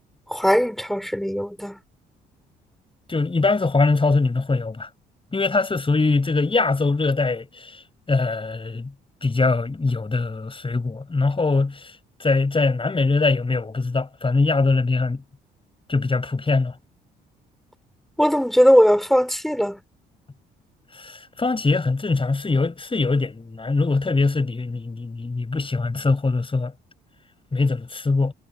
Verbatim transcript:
华人超市里有的。就一般是华人超市里面会有吧，因为它是属于这个亚洲热带，呃，比较有的水果。然后在在南美热带有没有我不知道，反正亚洲那边就比较普遍了。我怎么觉得我要放弃了？番茄很正常，是有是有一点难，如果特别是你你你你你不喜欢吃，或者说没怎么吃过。